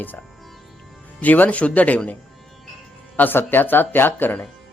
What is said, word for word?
जीवन शुद्ध ठेवणे, असत्याचा त्याग करणे,